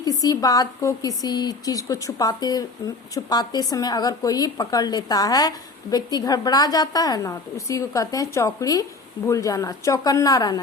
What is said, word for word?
किसी बात को, किसी चीज को छुपाते छुपाते समय अगर कोई पकड़ लेता है, व्यक्ति घबरा जाता है ना, तो उसी को कहते हैं चौकड़ी भूल जाना, चौकन्ना रहना।